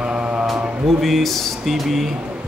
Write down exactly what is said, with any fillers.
Uh, movies, T V,